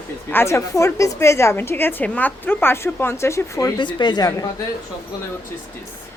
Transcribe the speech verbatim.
আচ্ছা four piece পেয়ে যাবেন, ঠিক আছে, মাত্র পাঁচশো পঞ্চাশে ফোর পিস পেয়ে যাবেন। সবগুলো হচ্ছে স্টিচ।